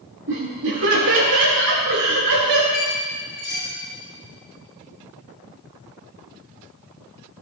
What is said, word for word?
(no speech)